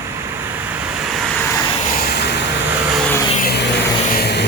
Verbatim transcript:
(no speech)